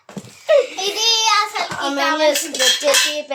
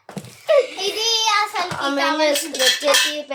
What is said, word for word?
ఇది అసలు వచ్చేసి